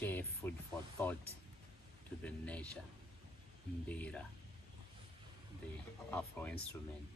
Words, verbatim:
stay food for thought to the nature. Mbira, the Afro instrument.